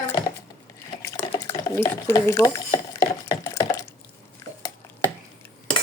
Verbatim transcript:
Mix করে দিব।